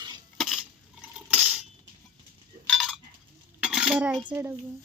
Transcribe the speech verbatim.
भरायचं डबं.